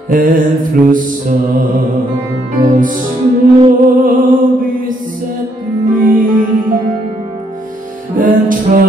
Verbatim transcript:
and through sorrow's slow beset me and try